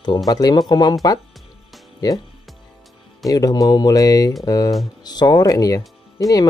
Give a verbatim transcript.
Tuh empat puluh lima koma empat ya. Ini udah mau mulai uh, sore nih ya. Ini emang